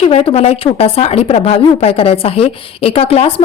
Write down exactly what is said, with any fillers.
शिवाय तुम्हाला एक छोटासा आणि प्रभावी उपाय करायचा आहे. एका क्लास